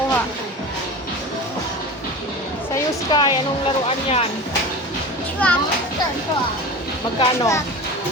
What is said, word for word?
Kuha. Sa'yo, Sky, anong laruan yan? Magkano?